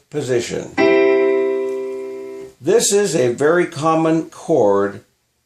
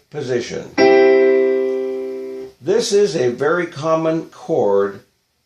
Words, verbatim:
position. This is a very common chord